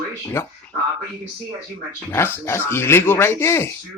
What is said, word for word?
Yep. Uh, but you can see, as you mentioned, that's that's illegal right there.